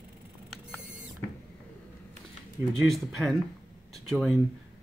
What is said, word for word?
You would use the pen to join